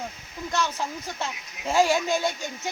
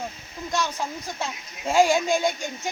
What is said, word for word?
तुमका हांव सांगूंक सोदता हे एम एल ए